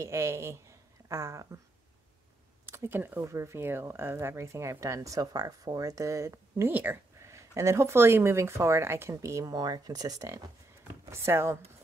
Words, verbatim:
a um, like an overview of everything I've done so far for the new year. And then hopefully moving forward, I can be more consistent. So